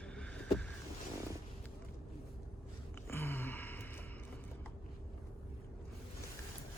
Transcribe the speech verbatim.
(no speech)